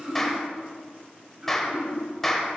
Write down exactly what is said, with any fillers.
(no speech)